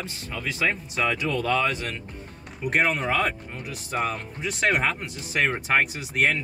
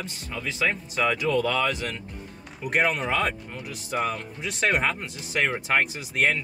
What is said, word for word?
obviously. So do all those and we'll get on the road. We'll just um, we'll just see what happens. Just see where it takes us. The end.